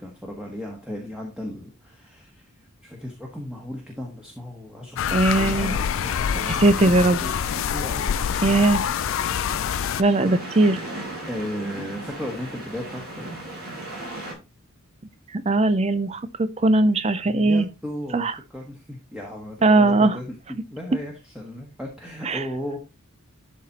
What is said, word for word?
اتفرج عليه انا تهيألي عدى ال... مش فاكر رقم مهول كده بس ما هو عشرة. ياه يا ساتر يا رب. ياه لا لا ده كتير. آه، فاكرة أغنية البداية بتاعت اه اللي هي المحقق كونان مش عارفة ايه. يبدو صح افتكرني يا عم اه لا يخسر. اوه